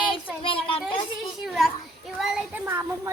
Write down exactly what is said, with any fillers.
Welcome to Shri Shivraj. ఇవాళ అయితే మా అమ్మమ్మ